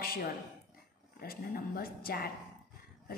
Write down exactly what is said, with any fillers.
Partial. પ્રશ્ન number ચાર.